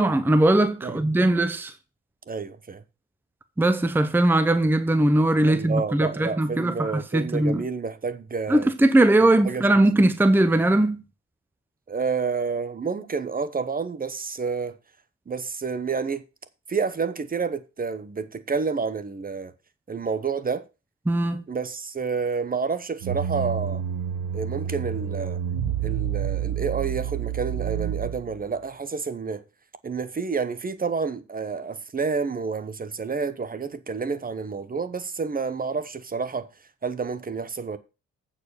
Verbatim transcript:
طبعا انا بقول لك كمل. قدام لسه. ايوه فاهم. بس فالفيلم عجبني جدا وان هو ريليتد اه بالكليه لا لا بتاعتنا وكده، فيلم فحسيت فيلم ان جميل، محتاج هل تفتكر الاي اي محتاج فعلا اشوفه. ممكن يستبدل البني ادم؟ آه ممكن اه طبعا، بس آه بس آه، يعني في افلام كتيرة بت بتتكلم عن ال- الموضوع ده، امم بس آه معرفش بصراحة. آه، ممكن ال ال ال إيه آي ياخد مكان البني آدم ولا لأ. حاسس إن إن في يعني في طبعا آه، أفلام ومسلسلات وحاجات اتكلمت عن الموضوع، بس ما معرفش بصراحة هل ده ممكن يحصل ولا